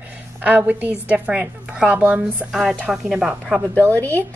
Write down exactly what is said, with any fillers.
uh, with these different problems uh, talking about probability.